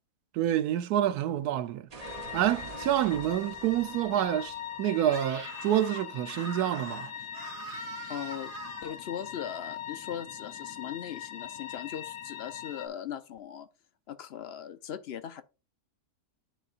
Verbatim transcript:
对，您说的很有道理。哎，像你们公司的话，是那个桌子是可升降的吗？哦，这个桌子，你说的指的是什么类型的升降？就是指的是那种呃可折叠的还